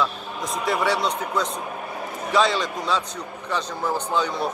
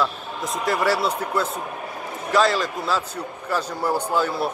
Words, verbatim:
da su te vrednosti koje su gajile tu naciju, kažemo, evo slavimo